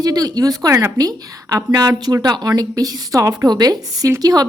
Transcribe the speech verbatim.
যদি ইউজ করেন আপনি আপনার চুলটা অনেক বেশি সফট হবে, সিল্কি হবে